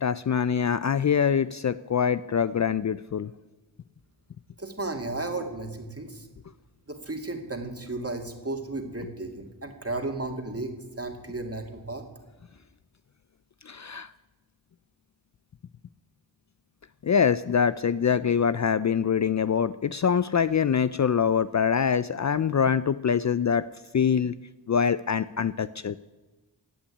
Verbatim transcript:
Tasmania, I hear it's a quite rugged and beautiful. Tasmania, I heard amazing things. The Frisian Peninsula is supposed to be breathtaking, and Cradle Mountain Lake, Sand Clear National Park. Yes, that's exactly what I have been reading about. It sounds like a nature lover paradise. I'm drawn to places that feel wild and untouched.